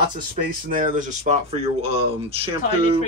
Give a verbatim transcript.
Lots of space in there. There's a spot for your um, shampoo.